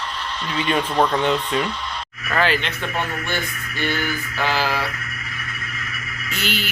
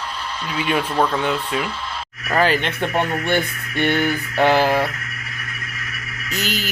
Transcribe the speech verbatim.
We'll be doing some work on those soon. Alright, next up on the list is uh, E